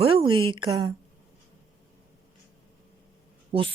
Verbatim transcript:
велика.